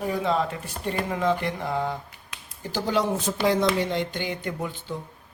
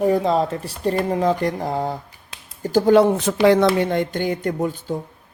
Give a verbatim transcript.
Ayun, uh, titestirin na natin. Uh, ito po lang supply namin ay three eighty volts to.